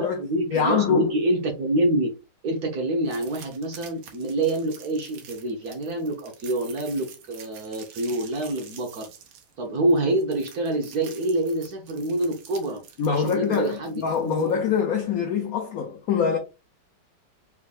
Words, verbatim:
يا عم بص يا ميكي، انت كلمني انت كلمني عن واحد مثلا من لا يملك اي شيء في الريف، يعني لا يملك اطيان، لا يملك آه، طيور، لا يملك بقر. طب هو هيقدر يشتغل ازاي الا اذا سافر المدن الكبرى ما هو عشان ده يقدر كده يحدد ما هو ما هو ده كده ما يبقاش من الريف اصلا.